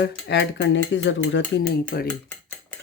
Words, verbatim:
Add करने की ज़रूरत ही नहीं पड़ी।